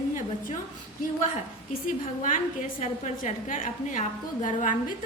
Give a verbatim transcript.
है बच्चों कि वह किसी भगवान के सर पर चढ़कर अपने आप को गौरवान्वित